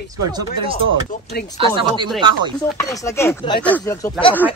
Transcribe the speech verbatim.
Soft drinks to. Soft drinks to. Asa mo timo kahoy? Soft drinks lagi. Balitan sila soft drinks.